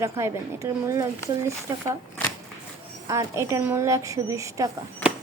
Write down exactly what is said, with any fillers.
খাইবেন। এটার মূল্য একচল্লিশ টাকা আর এটার মূল্য একশো বিশ টাকা।